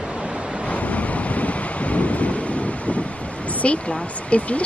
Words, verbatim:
Sea glass is